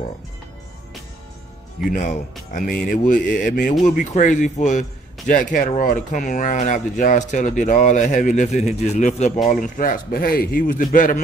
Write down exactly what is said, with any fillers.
You know, I mean, it would. I mean, it would be crazy for Jack Catterall to come around after Josh Taylor did all that heavy lifting and just lift up all them straps. But hey, he was the better man.